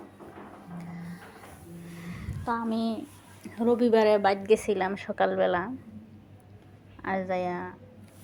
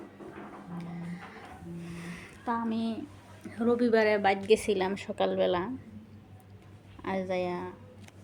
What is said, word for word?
তো আমি রবিবারে বাইট গেছিলাম সকালবেলা, আর যাইয়া